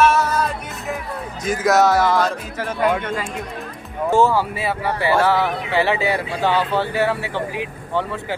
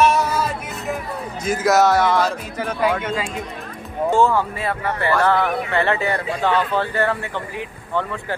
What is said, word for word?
जीत गया यार। चलो थैंक यू थैंक यू। तो हमने अपना पहला पहला डेयर मतलब फर्स्ट डेयर हमने कंप्लीट ऑलमोस्ट कर